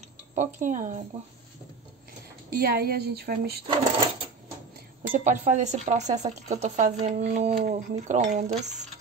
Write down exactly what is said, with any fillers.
pouquinha água. E aí a gente vai misturar. Você pode fazer esse processo aqui que eu tô fazendo no micro-ondas.